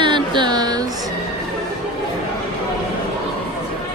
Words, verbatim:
It does.